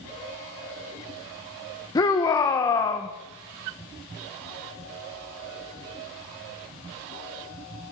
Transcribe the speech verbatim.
Two of